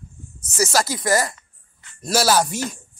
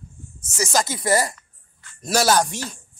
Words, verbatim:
C'est ça qui fait, dans la vie,